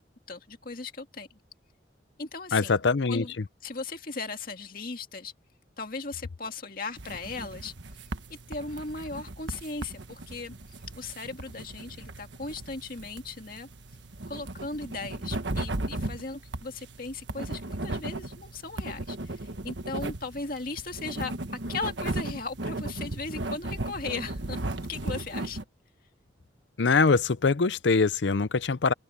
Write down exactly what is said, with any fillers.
o tanto de coisas que eu tenho. Então, assim, quando Exatamente. se você fizer essas listas, talvez você possa olhar para elas e ter uma maior consciência, porque o cérebro da gente, ele está constantemente, né, colocando ideias e, e fazendo com que você pense coisas que muitas vezes não são reais. Então, talvez a lista seja aquela coisa real para você de vez em quando recorrer. O que que você acha? Né, eu super gostei, assim, eu nunca tinha parado